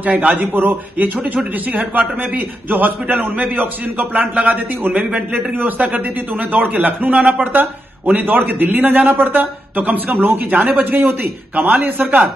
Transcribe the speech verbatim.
चाहे गाजीपुर हो, ये छोटे छोटे डिस्ट्रिक्ट हेडक्वार्टर में भी जो हॉस्पिटल है उनमें भी ऑक्सीजन का प्लांट लगा देती, उनमें भी वेंटिलेटर की व्यवस्था कर देती, तो उन्हें दौड़ के लखनऊ न आना पड़ता, उन्हें दौड़ के दिल्ली न जाना पड़ता, तो कम से कम लोगों की जानें बच गई होती। कमाल है सरकार।